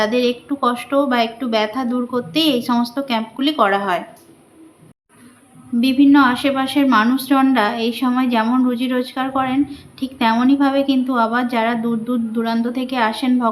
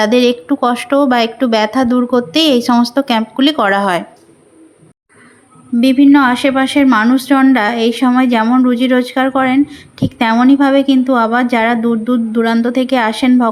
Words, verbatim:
তাদের একটু কষ্ট বা একটু ব্যথা দূর করতেই এই সমস্ত ক্যাম্পগুলি করা হয়। বিভিন্ন আশেপাশের মানুষজনরা এই সময় যেমন রুজি রোজগার করেন ঠিক তেমনইভাবে কিন্তু আবার যারা দূর দূর দূরান্ত থেকে আসেন